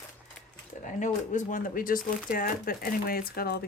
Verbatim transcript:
But I know it was one that we just looked at, but anyway, it's got all the